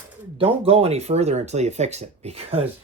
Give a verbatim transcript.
don't go any further until you fix it, because